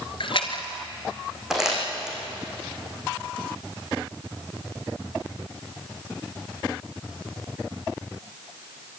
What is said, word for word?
(no speech)